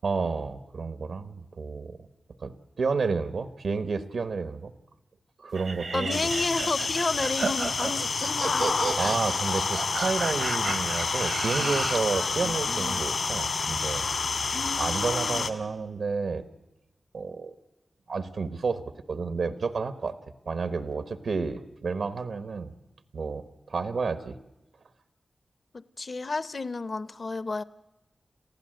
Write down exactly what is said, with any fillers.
어 그런 거랑 뭐 약간 뛰어내리는 거? 비행기에서 뛰어내리는 거? 그런 것도 아 비행기에서 뛰어내리는 거 진짜 아 근데 그 스카이라이딩이라고 비행기에서 뛰어내릴 수 있는 게 있어. 근데 안전하다거나 하는데 어 아직 좀 무서워서 못했거든. 근데 무조건 할 것 같아. 만약에 뭐 어차피 멸망하면은 뭐 다 해봐야지. 그치 할 수 있는 건 더 해봐야